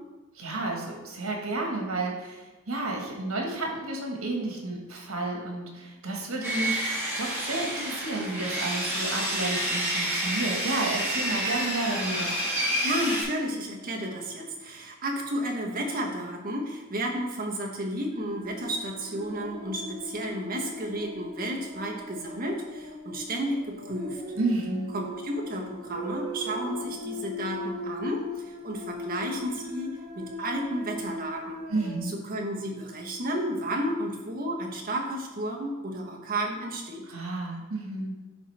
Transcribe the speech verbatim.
Ja, also sehr gerne, weil ja, ich neulich hatten wir so einen ähnlichen Fall und das würde mich doch sehr interessieren, wie das alles so abläuft und funktioniert. Ja, erzähl mal gerne mehr darüber. Ja, natürlich, ich erkläre dir das jetzt. Aktuelle Wetterdaten werden von Satelliten, Wetterstationen und speziellen Messgeräten weltweit gesammelt und ständig geprüft. Mhm. Computerprogramme schauen sich diese Daten an und vergleichen sie mit alten Wetterlagen. Mhm. So können sie berechnen, wann und wo ein starker Sturm oder Orkan entsteht. Ah, mhm.